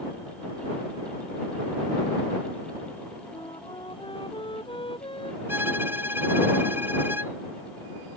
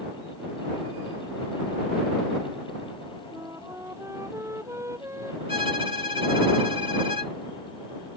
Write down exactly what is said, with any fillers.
(no speech)